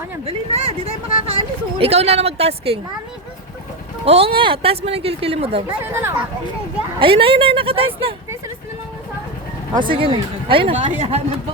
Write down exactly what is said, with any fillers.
Dali na, di tayo makakaalis. Ikaw na na mag-tasking. Mami, gusto ko to. Oo nga, task mo ng kilikili mo daw. Ayun na, ayun na, nakatask na. O, sige na. Ayun na.